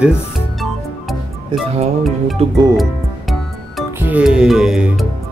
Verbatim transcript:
This is how you have to go. Okay.